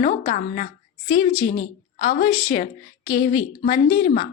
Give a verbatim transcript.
મનોકામના શિવજીને અવશ્ય કહેવી મંદિરમાં